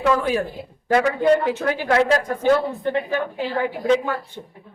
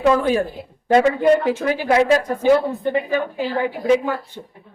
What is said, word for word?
Ton হয়ে যাবে। তারপরে পেছনে যে গাড়িটা আছে সেও বুঝতে পেরে যাবে এই গাড়িটি ব্রেক মারছে।